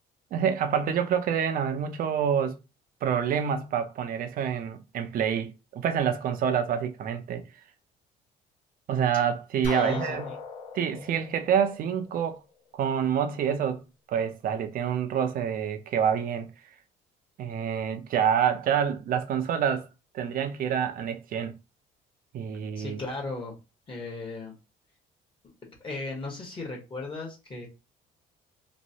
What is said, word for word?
Ese- aparte yo creo que deben haber muchos problemas para poner eso en, en Play, pues en las consolas básicamente. O sea, si a Sí, veces, sí. si, si el G T A cinco con mods y eso, pues dale, tiene un roce de que va bien. Eh, ya, ya las consolas tendrían que ir a, a Next Gen. Sí, Y claro. Eh, eh, no sé si recuerdas que